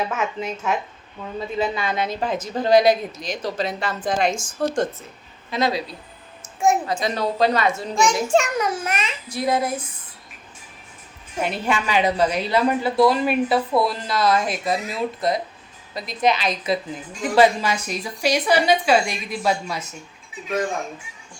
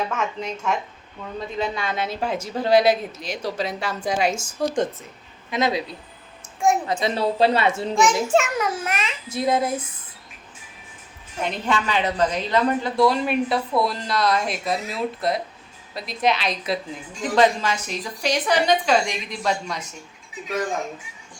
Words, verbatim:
भात नाही खात म्हणून मग तिला नान आणि भाजी भरवायला घेतली आहे. तोपर्यंत आमचा राईस होतोच आहे है ना बेबी. आता नऊ पण वाजून गेले. जिरा राईस. आणि ह्या मॅडम बघा, हिला म्हटलं दोन मिनटं फोन हे कर म्यूट कर पण ती काय ऐकत नाही. ती बदमाश आहे. हिचं फेसवरनच कळते की ती बदमाश आहे.